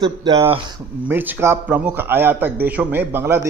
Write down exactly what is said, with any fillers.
मिर्च का प्रमुख आयातक देशों में बांग्लादेश